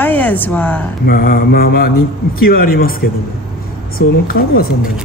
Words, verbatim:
バイアーズはまあまあまあ人気はありますけども、そのカードはそんなに。